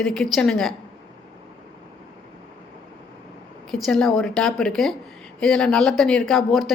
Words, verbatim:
இது கிச்சனுங்க. கிச்சனில் ஒரு டேப் இருக்குது. இதில் நல்ல தண்ணி இருக்கா, போர்